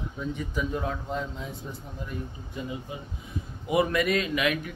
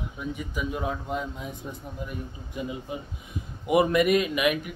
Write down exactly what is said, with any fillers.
Ranjit Tanjore art bye Mahesh वैष्णव मेरे YouTube channel पर। और मेरी नाइन्टी